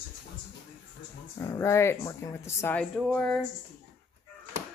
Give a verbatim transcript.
All right, I'm working with the side door.